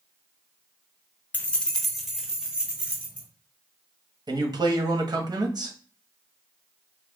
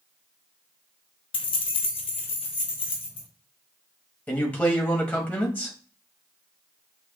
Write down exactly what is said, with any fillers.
Can you play your own accompaniments?